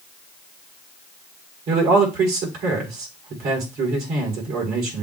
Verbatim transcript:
Nearly all the priests of Paris who passed through his hands at the ordination